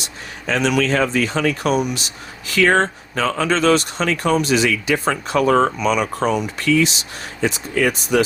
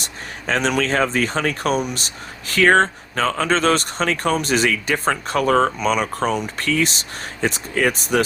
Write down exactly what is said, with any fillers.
And then we have the honeycombs here. Now under those honeycombs is a different color monochromed piece. It's it's the